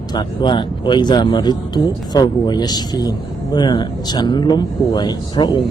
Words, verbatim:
ตรัสว่าไวซามริตุฟะฮุวะยัชฟีนเมื่อฉันล้มป่วยพระองค์